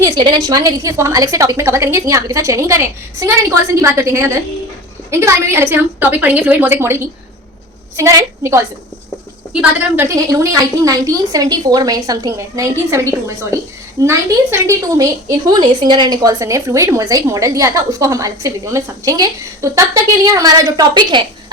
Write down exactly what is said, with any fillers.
Schleiden and Shivani ने दी थी, इसको हम अलग से टॉपिक में कवर करेंगे, इसलिए आपके साथ शेयर नहीं कर रहे हैं। सिंगर एंड निकोलसन की बात करते हैं, अगर इनके बारे में भी अलग से हम टॉपिक पढ़ेंगे, फ्लूइड मोज़ेक मॉडल की। सिंगर एंड निकोलसन की बात अगर हम करते हैं, इन्होंने I think nineteen seventy four में समथिंग में नाइनटीन सेवेंटी टू में सॉरी नाइनटीन सेवेंटी टू में इन्होंने सिंगर एंड निकोलसन ने फ्लूइड मोज़ेक मॉडल दिया था, उसको हम अलग से वीडियो में समझेंगे। तो तब तक के लिए हमारा जो टॉपिक है